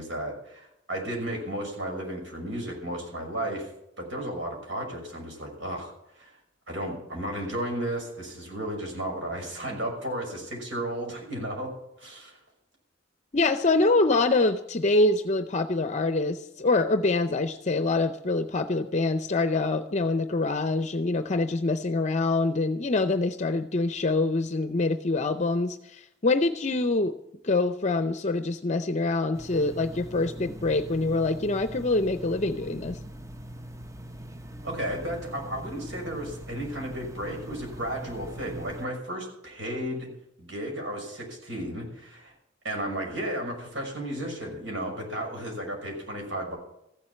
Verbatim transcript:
is that I did make most of my living through music most of my life, but there was a lot of projects. I'm just like, ugh, I don't, I'm not enjoying this. This is really just not what I signed up for as a six-year-old, you know? Yeah, so I know a lot of today's really popular artists, or, or bands, I should say, a lot of really popular bands started out, you know, in the garage and, you know, kind of just messing around. And, you know, then they started doing shows and made a few albums. When did you go from sort of just messing around to like your first big break when you were like, you know, I could really make a living doing this? Okay, that, I, I wouldn't say there was any kind of big break. It was a gradual thing. Like my first paid gig, I was sixteen. And I'm like, yeah, I'm a professional musician, you know, but that was, I got paid twenty-five